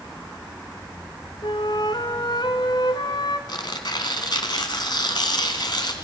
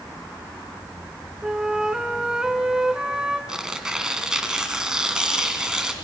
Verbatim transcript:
(no speech)